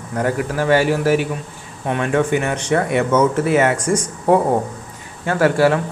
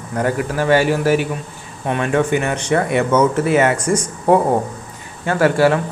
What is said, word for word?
അന്നേരം കിട്ടുന്ന വാല്യൂ എന്തായിരിക്കും? Moment of inertia about the axis O O. ഞാൻ തൽക്കാലം